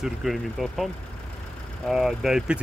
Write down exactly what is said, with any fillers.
turkölimi.com. Dai